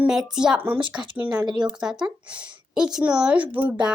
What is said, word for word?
met yapmamış. Kaç günlerdir yok zaten. İlknur burada.